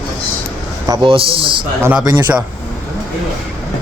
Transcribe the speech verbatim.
Tapos, hanapin niyo siya.